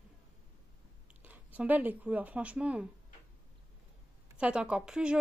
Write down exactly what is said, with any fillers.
Elles sont belles les couleurs, franchement. Ça va être encore plus joli.